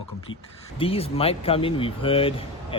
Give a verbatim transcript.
complete. These might come in, we've heard,